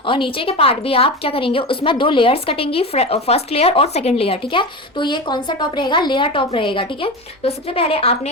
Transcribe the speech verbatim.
और नीचे के पार्ट भी आप क्या करेंगे, उसमें दो लेयर्स कटेंगी, फर्स्ट लेयर और सेकंड लेयर, ठीक है। तो ये कौन सा टॉप रहेगा, लेयर टॉप रहेगा, ठीक है। तो सबसे पहले आपने